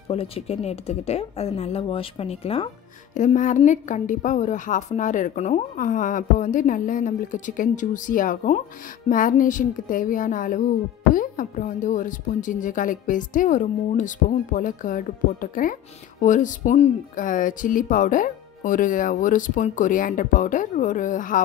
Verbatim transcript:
போல் chicken எடுத்துக்கிட்டு அதை நல்லா வாஷ் பண்ணிக்கலாம். இது மேரினேட் கண்டிப்பாக ஒரு ஹாஃப் அன் ஹவர் இருக்கணும். அப்போ வந்து நல்லா நம்மளுக்கு சிக்கன் ஜூஸி ஆகும். மேரினேஷனுக்கு தேவையான அளவு உப்பு, அப்புறம் வந்து ஒரு ஸ்பூன் ஜிஞ்சர் கார்லிக் பேஸ்ட்டு, ஒரு மூணு ஸ்பூன் போல் கர்டு போட்டுக்கிறேன், ஒரு ஸ்பூன் சில்லி பவுடர், ஒரு ஒரு ஸ்பூன் கொரியாண்டர் பவுடர், ஒரு ஹாஃப்